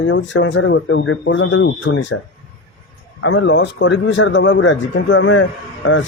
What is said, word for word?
से अनुसार पर्यटन भी उठुनी सर आम लॉस कर भी सर दबा राजी किंतु आम